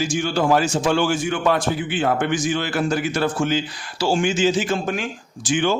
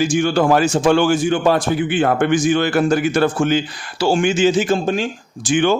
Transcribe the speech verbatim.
zero तो हमारी सफल हो गई जीरो पाँच पे, क्योंकि यहाँ पे भी जीरो एक अंदर की तरफ खुली, तो उम्मीद ये थी कंपनी जीरो